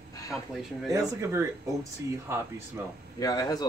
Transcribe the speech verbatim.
compilation video. It has like a very oatsy, hoppy smell. Yeah, it has a